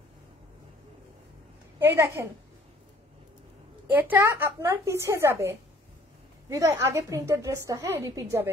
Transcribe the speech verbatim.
এই দেখেন এটা আপনার পিছে যাবে হৃদয়, আগে প্রিন্টেড ড্রেসটা, হ্যাঁ রিপিট যাবে।